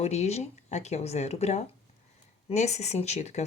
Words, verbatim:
origem, aqui é o zero grau, nesse sentido que é